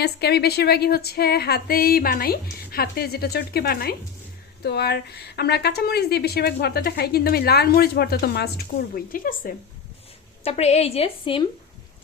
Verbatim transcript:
আজকে আমি বেশিরভাগই হচ্ছে হাতেই বানাই, হাতে যেটা চটকে বানাই। তো আর আমরা কাঁচামরিচ দিয়ে বেশিরভাগ ভর্তাটা খাই, কিন্তু আমি লাল মরিচ ভর্তা তো মাস্ট করবই, ঠিক আছে। তারপরে এই যে সিম